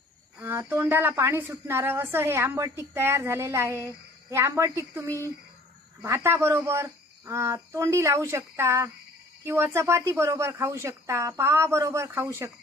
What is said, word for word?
तोंडाला पाणी सुटणारं असं हे आंबट तीख तयार झालेलं आहे। हे आंबट तीख तुम्ही भाताबरोबर तोंडी लावू शकता किंवा चपाती बरोबर खाऊ शकता, पावा बरोबर खाऊ शकता।